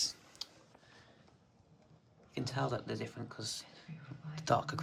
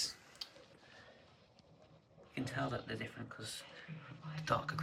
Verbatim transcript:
You can tell that they're different because the darker